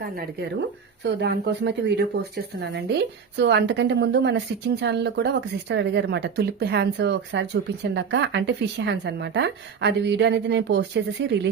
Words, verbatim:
అని అడిగారు. సో దానికోసం అయితే వీడియో పోస్ట్ చేస్తున్నానండి. సో అంతకంటే ముందు మన స్టిచ్చింగ్ ఛానల్లో కూడా ఒక సిస్టర్ అడిగారు అనమాట, తులిప్ హ్యాండ్స్ ఒకసారి చూపించండి అక్క, అంటే ఫిష్ హ్యాండ్స్ అనమాట. అది వీడియో అనేది నేను పోస్ట్ చేసేసి రిలీజ్